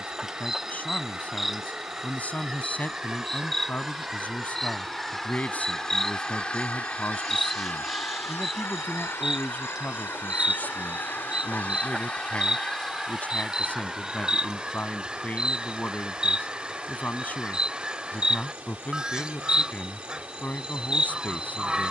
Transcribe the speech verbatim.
to fed charming flowers when the sun has set in an unclouded azure sky. The grave symptom was that they had caused a swoon, and that people do not always recover from such swoons. A moment later, the carriage, which had descended by the inclined plane of the watering place, was on the shore. But not opened their lips again for the whole space of their